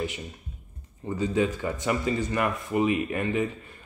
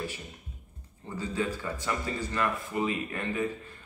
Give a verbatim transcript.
with the death card. Something is not fully ended.